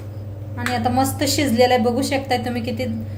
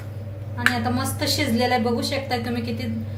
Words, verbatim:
आणि आता मस्त शिजलेलं आहे, बघू शकताय तुम्ही किती